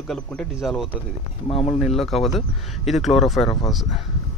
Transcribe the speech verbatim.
కలుపుకుంటే డిజాల్వ్ అవుతుంది. ఇది మామూలు నీళ్ళలో కవ్వదు, ఇది క్లోరోఫైరోఫాస్.